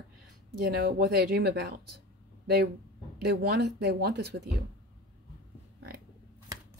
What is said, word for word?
you know, what they dream about. They they want they want this with you. All right.